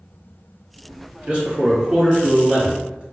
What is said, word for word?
Just before a quarter to eleven.